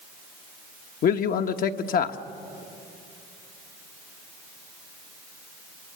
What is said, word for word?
Will you undertake the task?